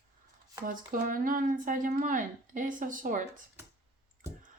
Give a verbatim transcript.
What's going on inside your mind? Ace of Swords.